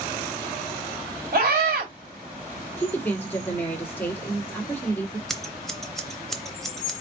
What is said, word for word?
Take advantage of the married estate and its opportunity for